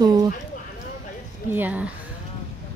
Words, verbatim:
to, yeah.